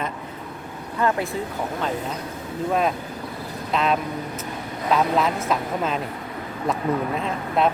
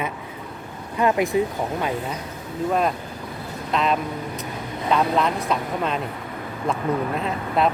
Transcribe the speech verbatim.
ถ้าไปซื้อของใหม่นะหรือว่าตามตามร้านที่สั่งเข้ามาเนี่ยหลักหมื่นนะฮะ